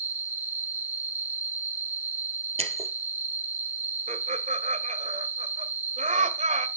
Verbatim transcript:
(no speech)